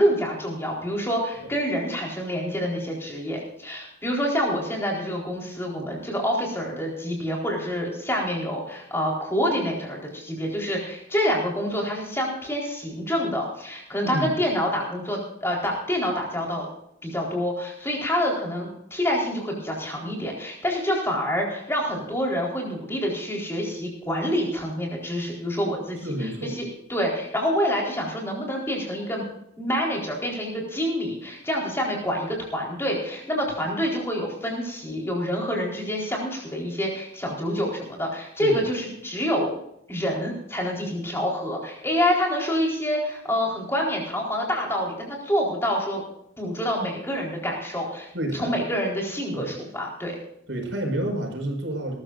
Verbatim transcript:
更加重要。比如说跟人产生连接的那些职业，比如说像我现在的这个公司，我们这个 officer 的级别，或者是下面有呃 coordinator 的级别，就是这两个工作它是相偏行政的，可能它跟电脑打工作，呃打电脑打交道比较多，所以它的可能替代性就会比较强一点。但是这反而让很多人会努力的去学习管理层面的知识，比如说我自己这些对，然后未来就想说能不能变成一个 manager， 变成一个经理，这样子下面管一个团队，那么团队就会有分歧，有人和人之间相处的一些小九九什么的，这个就是只有人才能进行调和。A I 它能说一些呃很冠冕堂皇的大道理，但它做不到说捕捉到每个人的感受，从每个人的性格出发，对。对，他也没有办法就是做到